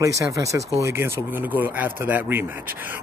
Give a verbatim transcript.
play San Francisco again, so we're going to go after that rematch.